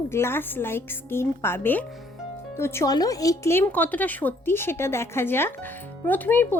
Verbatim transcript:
Glass like skin পাবে। তো চলো এই ক্লেম কতটা সত্যি সেটা দেখা যাক। প্রথমেই